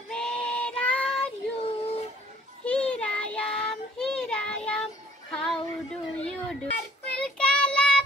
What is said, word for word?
Where are you? Here I am, here I am. How do you do?